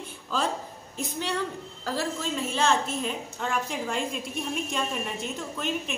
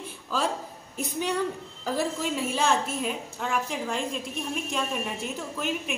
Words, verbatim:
और इसमें हम अगर कोई महिला आती है और आपसे एडवाइस देती है कि हमें क्या करना चाहिए, तो कोई भी